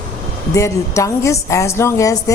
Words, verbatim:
Their tongue is as long as their